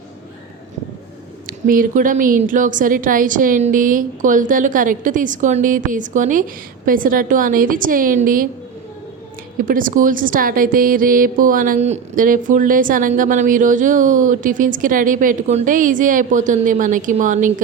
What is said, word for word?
మీరు కూడా మీ ఇంట్లో ఒకసారి ట్రై చేయండి. కొలతలు కరెక్ట్ తీసుకోండి, తీసుకొని పెసరట్టు అనేది చేయండి. ఇప్పుడు స్కూల్స్ స్టార్ట్ అవుతాయి. రేపు అనం రేపు ఫుల్ డేస్ అనగా మనం ఈరోజు టిఫిన్స్కి రెడీ పెట్టుకుంటే ఈజీ అయిపోతుంది మనకి మార్నింగ్.